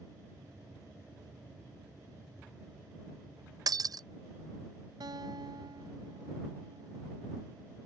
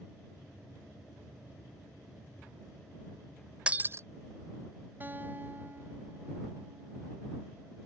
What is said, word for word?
(no speech)